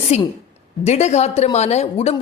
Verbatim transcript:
சிங் திடகாத்திரமான உடம்பு